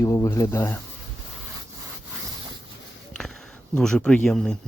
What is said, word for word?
Виглядає. Дуже приємний.